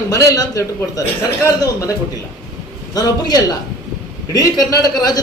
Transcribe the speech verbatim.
ಮನೆ ಇಲ್ಲ ಅಂತ ಲೆಟರ್ ಕೊಡ್ತಾರೆ. ಸರ್ಕಾರದ ಒಂದು ಮನೆ ಕೊಟ್ಟಿಲ್ಲ. ನಾನು ಒಬ್ಬರಿಗೆ ಅಲ್ಲ, ಇಡೀ ಕರ್ನಾಟಕ ರಾಜ್ಯ